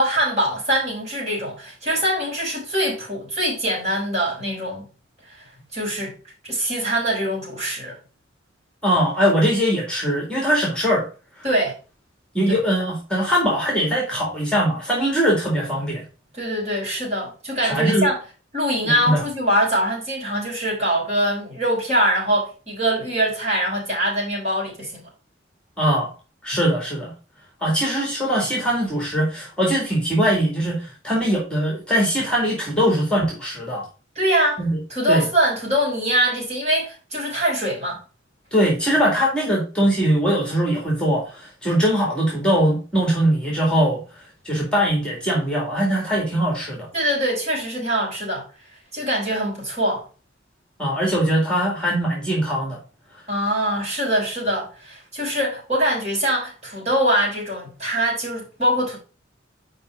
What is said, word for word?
汉堡、三明治这种，其实三明治是最普、最简单的那种，就是西餐的这种主食。嗯，哎，我这些也吃，因为它省事儿。对，有有嗯，可能汉堡还得再烤一下嘛，三明治特别方便。对对对，是的，就感觉像露营啊，出去玩儿，早上经常就是搞个肉片儿，然后一个绿叶菜，然后夹在面包里就行了。啊，是的，是的，啊，其实说到西餐的主食，我觉得挺奇怪一点，就是他们有的在西餐里土豆是算主食的。对呀，嗯，土豆对蒜、土豆泥呀、这些，因为就是碳水嘛。对，其实吧，它那个东西我有的时候也会做，就是蒸好的土豆弄成泥之后，就是拌一点酱料，哎，那它也挺好吃的。对对对，确实是挺好吃的，就感觉很不错。啊，而且我觉得它还蛮健康的。啊，是的，是的，就是我感觉像土豆啊这种，它就是包括土